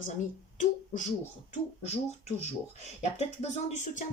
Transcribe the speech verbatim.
amis, toujours, toujours, toujours. Il y a peut-être besoin du soutien